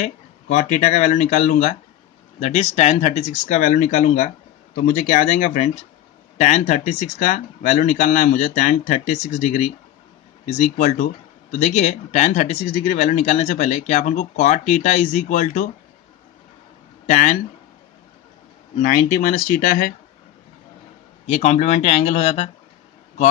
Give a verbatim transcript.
Cot theta का value निकाल लूँगा, that is tan thirty six का वैल्यू निकालूंगा तो मुझे क्या आ जाएगा फ्रेंड्स, tan थर्टी सिक्स का वैल्यू निकालना है मुझे, tan thirty six degree is equal to, तो देखिए tan thirty six degree value निकालने से पहले क्या अपन को cot theta is equal to tan ninety minus theta है, ये कॉम्प्लीमेंट्री एंगल हो जाता।